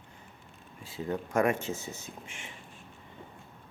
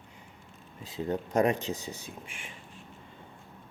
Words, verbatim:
Mesela para kesesiymiş.